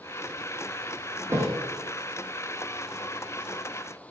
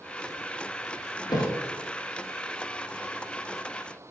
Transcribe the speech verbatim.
(no speech)